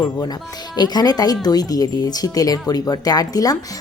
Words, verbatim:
করবো না। এখানে তাই দই দিয়ে দিয়েছি তেলের পরিবর্তে, আর দিলাম